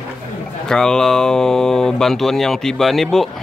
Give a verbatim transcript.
Kalau bantuan yang tiba nih Bu,